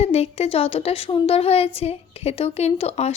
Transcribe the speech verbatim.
দেখতে যতটা সুন্দর হয়েছে খেতেও কিন্তু